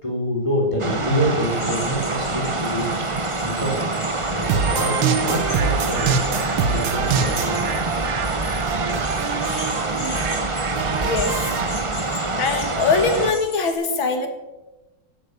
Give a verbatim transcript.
to know that the fear will, will not extinct you before. Yes. And early morning has a silent